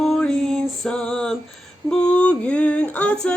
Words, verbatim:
insan bugün ata